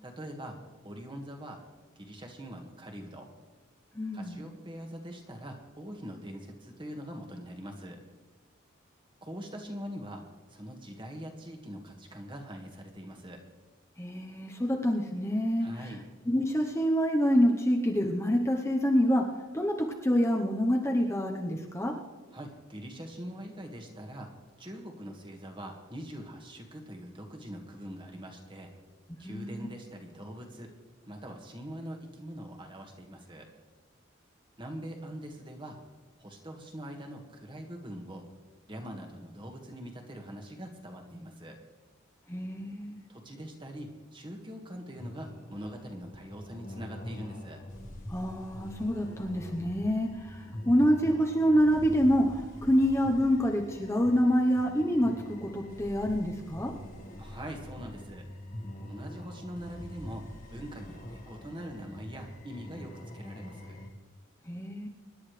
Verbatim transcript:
例えばオリオン座はギリシャ神話の狩人、うん、カシオペア座でしたら王妃の伝説というのが元になります。こうした神話にはその時代や地域の価値観が反映されています。へー、そうだったんですね。はい、ギリシャ神話以外の地域で生まれた星座にはどんな特徴や物語があるんですか？はい、ギリシャ神話以外でしたら中国の星座はにじゅうはっしゅくという独自の区分がありまして、宮殿でしたり動物、または神話の生き物を表しています。南米アンデスでは星と星の間の暗い部分をリャマなどの動物に見立てる話が伝わっています。へー、土地でしたり宗教観というのが物語の多様さにつながっているんです。ああ、そうだったんですね。同じ星の並びでも国や文化で違う名前や意味がつくことってあるんですか？はい、そうなんです。同じ星の並びでも文化によって異なる名前や意味がよくつけられます。へー。